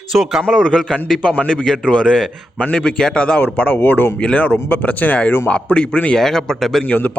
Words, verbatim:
so Kamal அவர்கள் கண்டிப்பாக மன்னிப்பு கேட்டுருவார், மன்னிப்பு கேட்டால் தான் அவர் படம் ஓடும், இல்லைன்னா ரொம்ப பிரச்சனை ஆகிடும், அப்படி இப்படின்னு ஏகப்பட்ட பேர் இங்கே வந்து